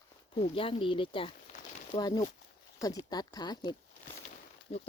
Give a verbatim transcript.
ผูกย่างดีเลยจ้ะว่าหยุกคันสิตัดขาเห็ดหยุก